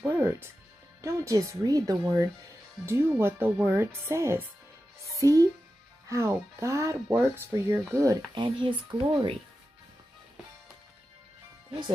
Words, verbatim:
words. Don't just read the word. Do what the word says. See how God works for your good and his glory.